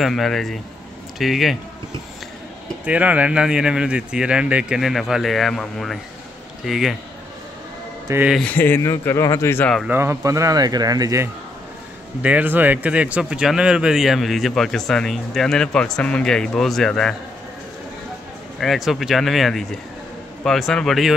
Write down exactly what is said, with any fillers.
M L है जी, ठीक है। तेरह रेंडा दी इन्हें मैंने दी है, रेंड एक इन्हें नफा लिया है मामू ने, ठीक है। तो इनू करो हाँ, तुम हिसाब लाओ हाँ, पंद्रह का एक रेंड जे डेढ़ सौ एक तो एक सौ पचानवे रुपये की मिली जे पाकिस्तानी। तो आंदे पाकिस्तान महंगाई बहुत ज़्यादा है, एक सौ पचानवे दी जे। पाकिस्तान बड़ी हो